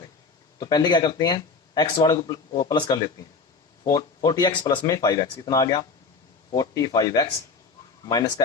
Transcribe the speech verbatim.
तो पहले क्या करते हैं, एक्स वाले को प्लस कर लेते हैं, फोर्टी एक्स प्लस में फाइव एक्स, कितना आ गया फोर्टी फाइव एक्स माइनस का